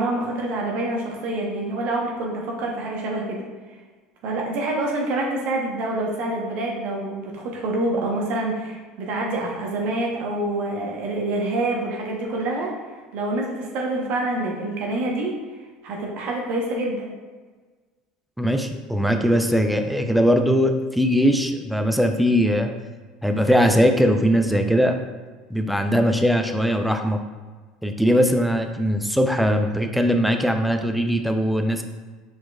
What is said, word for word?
مخاطر تعليمية وشخصيا يعني، وأنا عمري كنت أفكر في حاجة شبه كده. فلا دي حاجة أصلا كمان تساعد الدولة وتساعد البلاد لو بتخوض حروب أو مثلا بتعدي على أزمات أو الإرهاب والحاجات دي كلها. لو الناس بتستخدم فعلا الإمكانية دي هتبقى حاجة كويسة جدا. ماشي ومعاكي، بس ك- كده برضو في جيش، فمثلا في هيبقى في عساكر وفي ناس زي كده بيبقى عندها مشاعر شوية ورحمة. قلت لي بس ما من الصبح كنت بتكلم معاكي عمالة تقولي لي طب والناس